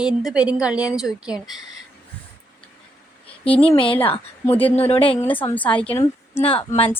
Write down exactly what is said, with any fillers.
എന്ത് പേരും കള്ളിയാന്ന് ചോദിക്കുകയാണ്. ഇനി മേല മുതിർന്നവരോട് എങ്ങനെ സംസാരിക്കണം എന്ന് മനസ്സിലാക്കി